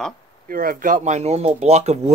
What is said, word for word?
Huh? Here I've got my normal block of wood.